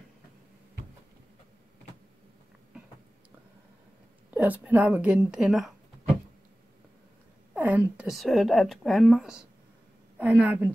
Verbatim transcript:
Just been up getting dinner and dessert at grandma's, and I've been